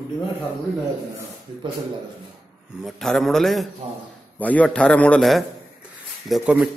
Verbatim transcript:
अठारह मॉडल है भाइयों, अठारह मॉडल है। देखो